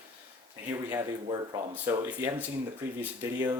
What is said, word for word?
And here we have a word problem. So if you haven't seen the previous videos,